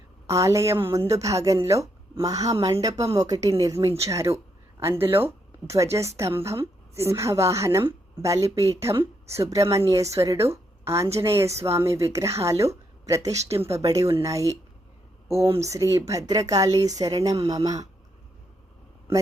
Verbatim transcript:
ఆలయం ముందు భాగంలో మహామండపం ఒకటి నిర్మించారు. అందులో ధ్వజస్తంభం, సింహవాహనం, బలిపీఠం, సుబ్రహ్మణ్యేశ్వరుడు, ఆంజనేయ స్వామి విగ్రహాలు ప్రతిష్ఠింపబడి ఉన్నాయి. ఓం శ్రీ భద్రకాళీ శరణం మమ.